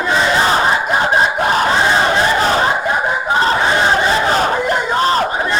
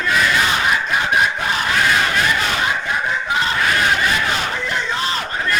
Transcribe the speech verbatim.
ಅಯ್ಯೋ